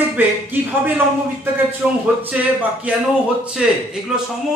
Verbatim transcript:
দেখবে কিভাবে লম্ব বৃত্তাকার চোঙ হচ্ছে বা কেন হচ্ছে, এগুলো সমস্ত